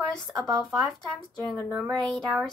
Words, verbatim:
course about five times during a normal eight hour